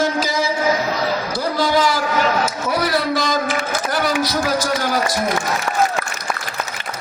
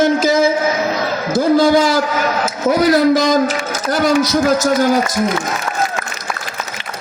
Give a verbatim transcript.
ধন্যবাদ, অভিনন্দন এবং শুভেচ্ছা জানাচ্ছি।